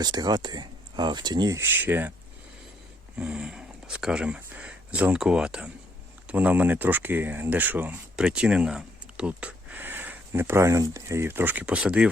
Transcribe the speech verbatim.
вистигати, а в тіні ще, скажімо, зеленкувата. Вона в мене трошки дещо притінена. Тут неправильно я її трошки посадив.